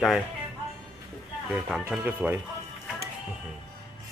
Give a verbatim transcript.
ใจโอเคสามชั้นก็สวย